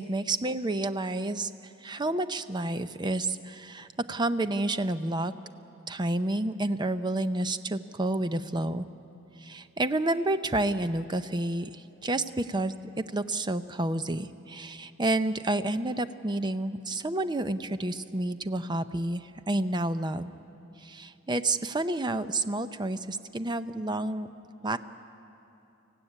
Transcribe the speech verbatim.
makes me realize how much life is a combination of luck, timing, and our willingness to go with the flow. I remember trying a new cafe just because it looked so cozy, and I ended up meeting someone who introduced me to a hobby I now love. It's funny how small choices can have long